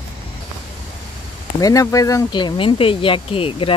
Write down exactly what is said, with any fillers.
Bueno, pues don Clemente, ya que gracias